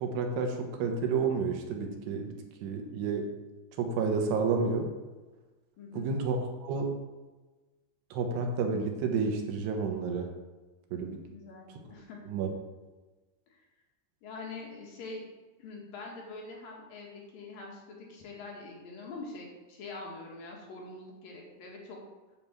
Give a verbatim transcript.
Topraklar çok kaliteli olmuyor işte bitki bitkiye çok fayda sağlamıyor. Hı hı. Bugün tohumu toprakla birlikte değiştireceğim onları. Böyle bir Güzel. tutumum var. Yani şey ben de böyle hem evdeki hem stüdyodaki şeylerle ilgileniyorum ama şey şey almıyorum ya sorumluluk gerektiriyor ve çok